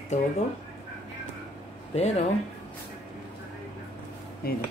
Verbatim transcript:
todo, pero miren,